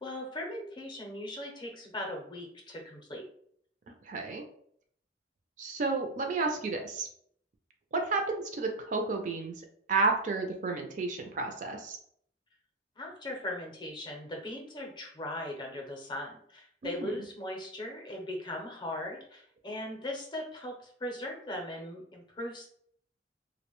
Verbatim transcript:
Well, fermentation usually takes about a week to complete. Okay. So let me ask you this. What happens to the cocoa beans after the fermentation process? After fermentation, the beans are dried under the sun. They Hmm. lose moisture and become hard, and this step helps preserve them and improves.